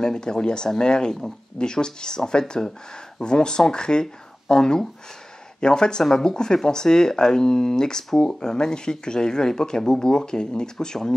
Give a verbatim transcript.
même était relié à sa mère, et donc des choses qui en fait vont s'ancrer en nous. Et en fait, ça m'a beaucoup fait penser à une expo magnifique que j'avais vue à l'époque à Beaubourg, qui est une expo sur